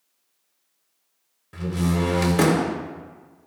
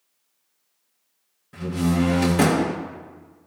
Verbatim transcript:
(no speech)